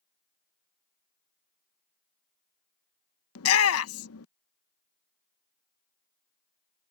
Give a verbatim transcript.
Ass!